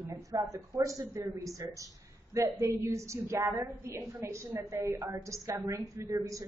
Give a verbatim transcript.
and throughout the course of their research that they use to gather the information that they are discovering through their research